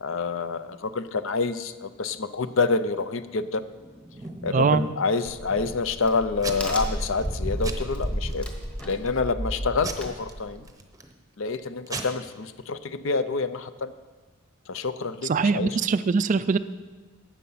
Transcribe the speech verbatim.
آآ الراجل كان عايز بس مجهود بدني رهيب جدًا، الراجل آه. عايز عايزني أشتغل أعمل ساعات زيادة، قُلت له: "لأ مش قادر." لإن أنا لمّا اشتغلت overtime لقيت إن أنت بتعمل فلوس بتروح تجيب بيها أدوية الناحية التانية، فشكرًا ليك مش صحيح عايزه. بتصرف، بتصرف، بت